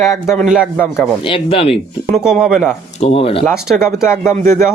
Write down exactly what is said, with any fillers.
একদম নিলে একদম কেমন? একদমই কোনো কম হবে না, কম হবে না। লাস্টের গাবি তো একদম দিয়ে দেওয়া